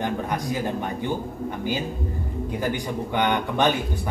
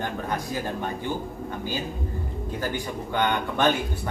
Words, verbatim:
dan berhasil dan maju, amin, kita bisa buka kembali